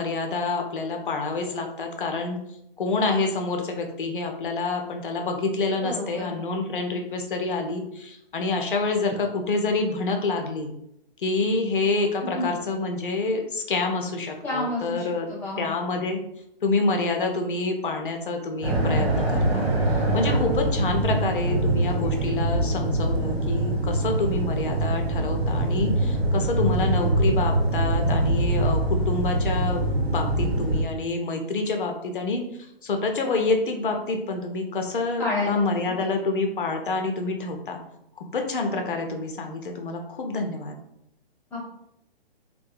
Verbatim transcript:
मर्यादा आपल्याला पाळावेच लागतात. कारण कोण आहे समोरचे व्यक्ती हे आपल्याला आपण त्याला बघितलेलं नसते. बरोबर. अननोन फ्रेंड रिक्वेस्ट जरी आली आणि अशा वेळेस जर का कुठे जरी भणक लागली, की हे एका हं. प्रकारचं म्हणजे स्कॅम असू शकतं. काम असू तर शकतं. वाह! त्यामध्ये तुम्ही मर्यादा तुम्ही पाळण्याचा तुम्ही प्रयत्न करता. म्हणजे खूपच छान प्रकारे तुम्ही या गोष्टीला समजवलं, की कसं तुम्ही मर्यादा ठरवता आणि कसं तुम्हाला नोकरी बाबतात आणि अ, कुटुंबाच्या बाबतीत तुम्ही आणि मैत्रीच्या बाबतीत आणि स्वतःच्या वैयक्तिक बाबतीत पण तुम्ही कसं त्या पाळायला मर्यादाला सांगितलं. तुम्ही पाळता आणि तुम्ही ठेवता. खूपच छान प्रकारे तुम्ही सांगितलं. तुम्हाला खूप धन्यवाद.